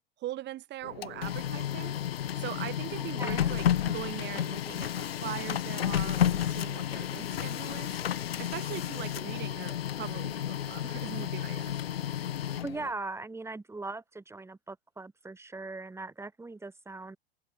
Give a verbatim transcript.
hold events there or advertising. So I think it'd be worth like going there and looking at what flyers there are, and seeing what their event schedule is, especially if you like reading or probably a book club. It would be nice. Well, yeah, I mean, I'd love to join a book club for sure, and that definitely does sound